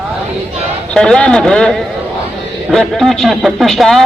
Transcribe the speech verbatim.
सर्वांमध्ये व्यक्तीची प्रतिष्ठा